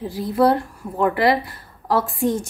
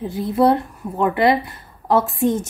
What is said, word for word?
river water oxygen